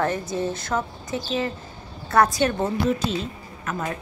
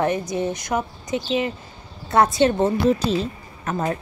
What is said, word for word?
হয় যে সব থেকে কাছের বন্ধুটি আমার